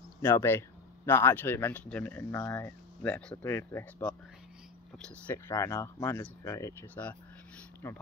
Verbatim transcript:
No, be not actually mentioned him in my the episode three of this, but up to six right now. Mine is a three H, so